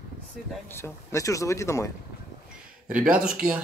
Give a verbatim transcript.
До свидания. Все. Настюш, заводи домой. Ребятушки,